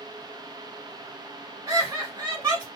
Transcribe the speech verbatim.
That's